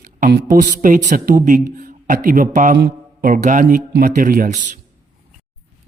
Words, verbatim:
ang phosphate sa tubig at iba pang organic materials.